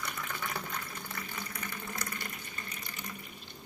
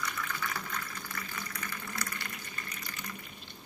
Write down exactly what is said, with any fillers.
(no speech)